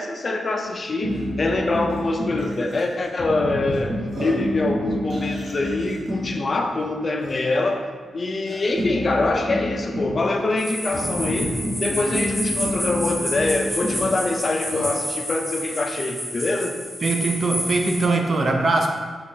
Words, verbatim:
Essa série pra assistir, é lembrar algumas coisas dela, é, ela é, reviver alguns momentos aí, continuar, porque eu não terminei ela. E enfim, cara, eu acho que é isso, pô. Valeu pela indicação aí. Depois a gente continua trocando uma outra ideia. Vou te mandar a mensagem que eu assisti pra dizer o que eu achei, beleza? Feito então, feito então, Heitor. Abraço.